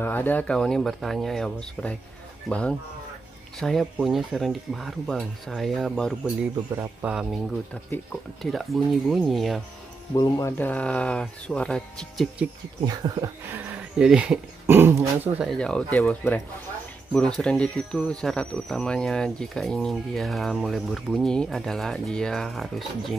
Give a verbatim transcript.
Ada kawan yang bertanya ya bos Bray, bang, saya punya Serendik baru bang, saya baru beli beberapa minggu tapi kok tidak bunyi-bunyi ya, belum ada suara cik cik cik ciknya. Jadi langsung saya jawab ya bos Bray, burung Serendik itu syarat utamanya jika ingin dia mulai berbunyi adalah dia harus